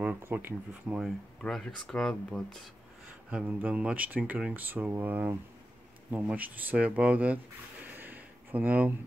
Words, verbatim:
work working with my graphics card, but haven't done much tinkering, so uh, not much to say about that for now.